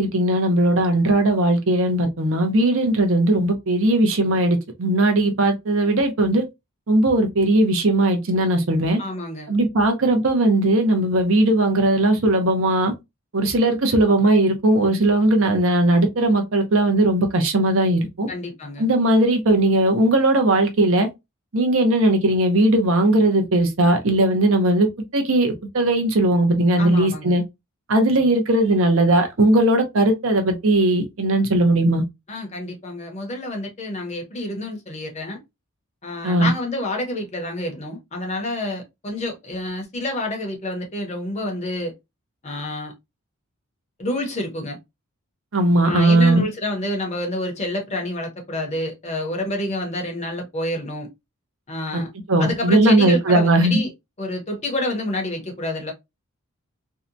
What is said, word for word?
கேட்டிங்கன்னா, நம்மளோட அன்றாட வாழ்க்கையிலன்னு பார்த்தோம்னா, வீடுன்றது வந்து ரொம்ப பெரிய விஷயமா ஆயிடுச்சு. முன்னாடி பார்த்தத விட இப்ப வந்து ரொம்ப ஒரு பெரிய விஷயமா ஆயிடுச்சுன்னு தான் நான் சொல்வேன். ஆமாங்க. அப்படி பார்க்குறப்ப வந்து நம்ம வ வீடு வாங்குறதெல்லாம் சுலபமா, ஒரு சிலருக்கு சுலபமா இருக்கும். ஒரு சிலவங்களுக்கு ந ந நடுத்தர மக்களுக்குலாம் வந்து ரொம்ப கஷ்டமா தான் இருக்கும். கண்டிப்பாங்க. இந்த மாதிரி இப்ப நீங்க உங்களோட வாழ்க்கையில நீங்க என்ன நினைக்கிறீங்க? வீடு வாங்குறது பெருசா? இல்ல வந்து நம்ம வந்து குத்தகை குத்தகைன்னு சொல்லுவாங்க பார்த்தீங்களா? அந்த ஆமா, ஆமாங்க. லீஸ்ன்னு. அதுல இருக்கிறது நல்லதா? உங்களோட கருத்து அத பத்தி என்னன்னு சொல்ல முடியுமா? ஆ கண்டிப்பாங்க. முதல்ல வந்துட்டு நாங்க எப்படி இருந்தோம்னு சொல்லிர்றேன். ஆ ஆ. நாங்க வந்து வாடகை வீட்ல தாங்க இருந்தோம். அதனால கொஞ்சம் அ சில வாடகை வீட்ல வந்துட்டு ரொம்ப வந்து ஆ ரூல்ஸ் இருக்குங்க. ஆமா. அ ஆ. என்ன ரூல்ஸ்னா வந்து நம்ம வந்து ஒரு செல்ல பிராணி வளர்த்தக்கூடாது. அ உறம்பறைங்க வந்தா ரெண்டு நாள்ல போயிரணும். ஆ அச்சச்சோ! அதுக்கப்புறம் இதெல்லாம் அங்க செடிகள் கூட இருக்குதாங்க? செடி ஒரு தொட்டி கூட வந்து முன்னாடி வைக்கக்கூடாதுல்ல.